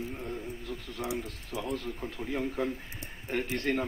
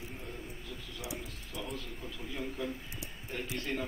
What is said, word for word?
sozusagen das zu Hause kontrollieren können, die sehen